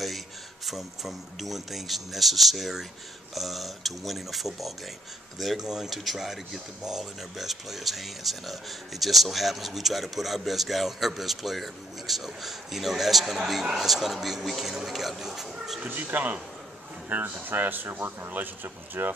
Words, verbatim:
away from, from doing things necessary uh, to winning a football game. They're going to try to get the ball in their best players' hands, and uh, it just so happens we try to put our best guy on our best player every week. So, you know, that's going to be that's going to be a week in and week out deal for us. Could you kind of compare and contrast your working relationship with Jeff